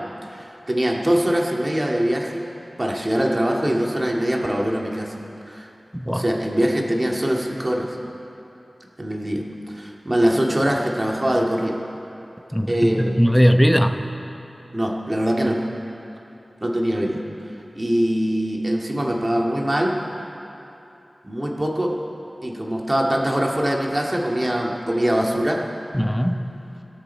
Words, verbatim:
Tenía dos horas y media de viaje para llegar al trabajo y dos horas y media para volver a mi casa. O Buah. sea, en viaje tenía solo cinco horas en el día. Más las ocho horas que trabajaba de corrido. Eh, ¿No tenías vida? no, la verdad que no. No tenía vida. Y encima me pagaba muy mal, muy poco. Y como estaba tantas horas fuera de mi casa, comía comida basura. Ajá.